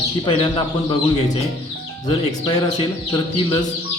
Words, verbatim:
ती पहिल्यांदा आपण बघून घ्यायची आहे. जर एक्सपायर असेल तर ती लस